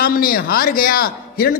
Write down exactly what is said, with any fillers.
सामने हार गया। हिरण